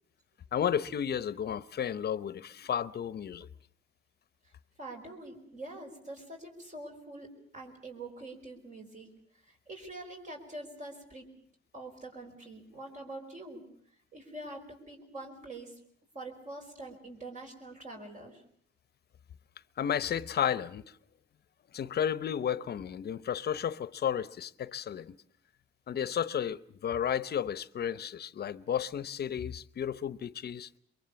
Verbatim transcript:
I went a few years ago and fell in love with the fado music. Fado, yes, that's such a soulful and evocative music. It really captures the spirit of the country. What about you? If you had to pick one place for a first time international traveler, I might say Thailand. It's incredibly welcoming. The infrastructure for tourists is excellent, and there's such a variety of experiences like bustling cities, beautiful beaches,